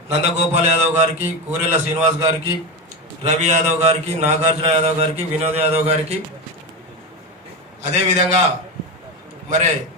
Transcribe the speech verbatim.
నందగోపాల్ యాదవ్ గారికి, కూరెల శ్రీనివాస్ గారికి, రవి యాదవ్ గారికి, నాగార్జున యాదవ్ గారికి, వినోద్ యాదవ్ గారికి, అదేవిధంగా మరి